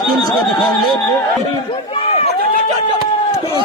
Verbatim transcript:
तीन से दिखाएंगे